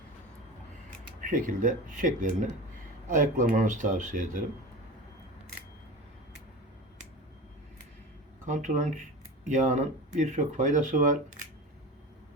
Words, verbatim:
Bu şekilde çiçeklerini ayaklamanızı tavsiye ederim. Kantaron yağının birçok faydası var.